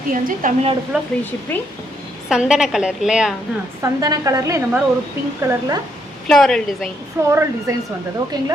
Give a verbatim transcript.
வந்து தமிழ்நாடு ஃபுல்லாக free shipping. சந்தன கலர் இல்லையா? சந்தன கலரில் இந்த மாதிரி ஒரு பிங்க் கலரில் ஃப்ளோரல் டிசைன் ஃப்ளோரல் டிசைன்ஸ் வந்தது. ஓகேங்களா?